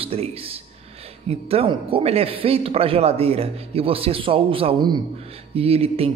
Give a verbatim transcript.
três. Então, como ele é feito para geladeira e você só usa um e ele tem